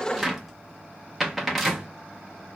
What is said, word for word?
(no speech)